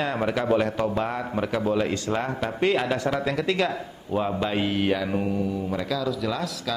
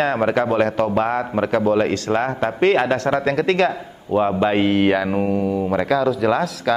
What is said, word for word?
mereka boleh tobat, mereka boleh islah, tapi ada syarat yang ketiga, wa bayyanu, mereka harus jelaskan.